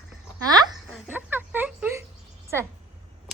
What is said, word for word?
हा चल